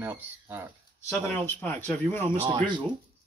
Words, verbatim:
Alps Park. Southern Alps Park. So if you went on Mister Nice. Google,